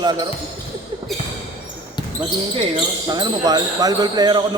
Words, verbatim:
Lalaro. Ba't hindi kayo, no? Tangin mo, volleyball player ako